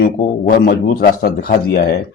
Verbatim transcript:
को वह मजबूत रास्ता दिखा दिया है